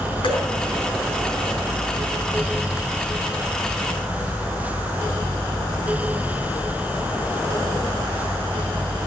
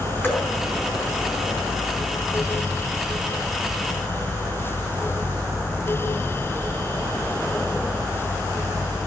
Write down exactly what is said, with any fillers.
(no speech)